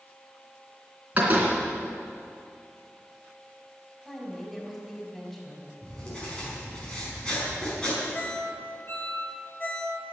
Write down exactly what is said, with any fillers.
Finally, there was the adventure.